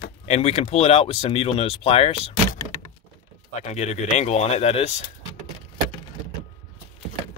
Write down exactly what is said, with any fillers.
and we can pull it out with some needle nose pliers. If I can get a good angle on it, that is.